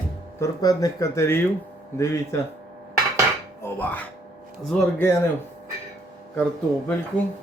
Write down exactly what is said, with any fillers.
торпедних катерів. Дивіться. Оба! Зваргенив картопельку.